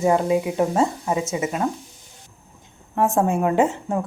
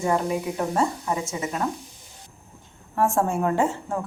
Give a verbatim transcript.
ജാറിലേക്ക് ഇട്ടൊന്ന് അരച്ചെടുക്കണം. ആ സമയം കൊണ്ട് നമുക്ക്